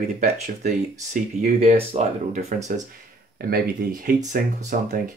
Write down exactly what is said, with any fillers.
the batch of the C P U there, slight little differences, and maybe the heatsink or something.